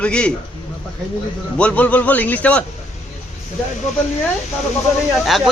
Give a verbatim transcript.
কি বল বল বল বল ইংলিশটা বল। এক বোতল নিয়ে